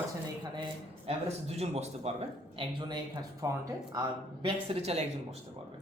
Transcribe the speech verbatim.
আছেন এখানে এভারেজ দুজন বসতে পারবেন, একজনে এখানে ফ্রন্টে আর ব্যাক সাইডে চাইলে একজন বসতে পারবে।